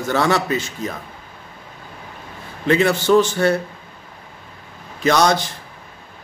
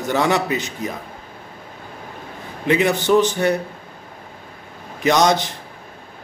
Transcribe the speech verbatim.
नजराना पेश किया। लेकिन अफसोस है कि आज